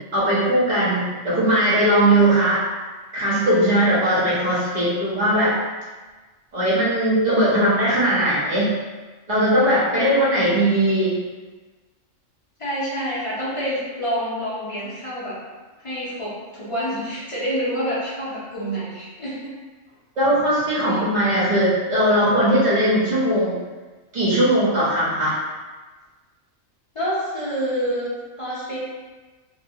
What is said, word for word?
เอาไปคู่กันเดี๋ยวคุณมายไปลองโยคะคลาสกลุ่มใช่ไหมเดี๋ยวปอจะไปคอสฟิตดูว่าแบบโอ้ยมันระเบิดพลังได้ขนาดไหนเราจะต้องแบบไปเล่นวันไหนดีใช่ใช่ค่ะต้องไปลองลองเรียนเข้าแบบให้ครบทุกวันจะได้รู้ว่าแบบชอบแบบกลุ่มไหน แล้วคอสฟิตของคุณมายเนี่ยคือเราเราควรที่จะเล่นชั่วโมงกี่ชั่วโมงต่อครั้งคะก็คือ CrossFit